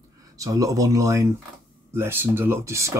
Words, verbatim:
So a lot of online lessons, a lot of discussion.